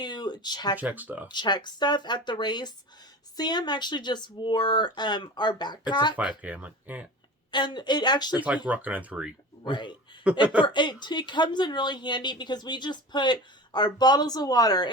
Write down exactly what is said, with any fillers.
to check, check stuff. Check stuff at the race. Sam actually just wore um our backpack. It's a five K. I'm like, eh. And it actually... It's like rocking a three. Right. it, for, it, it comes in really handy because we just put our bottles of water